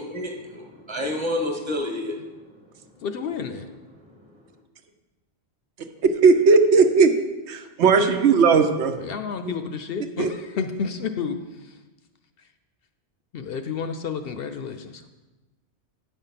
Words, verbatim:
I ain't won no Stella yet. What you win then? Marshall, you lost, bro. I don't keep up with this shit. If you want to sell it, congratulations.